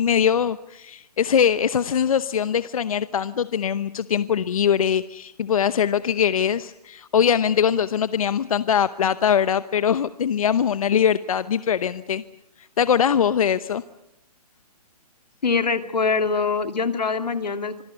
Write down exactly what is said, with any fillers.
Me dio ese, esa sensación de extrañar tanto, tener mucho tiempo libre y poder hacer lo que querés. Obviamente cuando eso no teníamos tanta plata, ¿verdad? Pero teníamos una libertad diferente. ¿Te acordás vos de eso? Sí, recuerdo. Yo entraba de mañana al